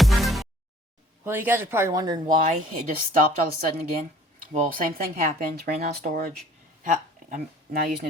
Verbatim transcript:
Well, you guys are probably wondering why it just stopped all of a sudden again. Well, same thing happened. Ran out of storage. Ha I'm now using it.